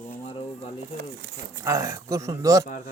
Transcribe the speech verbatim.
আমারও বালিশের খুব সুন্দর।